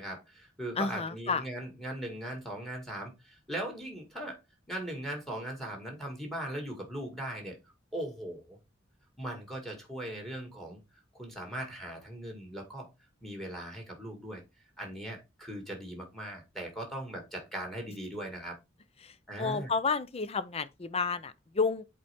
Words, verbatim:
ครับ คืออก็ะฮอาจะ มีค่ะ งาน งาน หนึ่ง งาน สอง งาน สาม แล้วยิ่งถ้างาน หนึ่ง งาน สอง งาน สาม นั้นทำที่บ้านแล้วอยู่กับลูกได้เนี่ย โอ้โฮ มันก็จะช่วยในเรื่องของคุณสามารถหาทั้งเงิน แล้วก็มีเวลาให้กับลูกด้วย อันเนี้ยคือจะดีมาก ๆ แต่ก็ต้องแบบจัดการให้ดี ๆ ด้วยนะครับ อเออ เพราา ะบางทีทำงานที่บ้านน่ะยุ่ง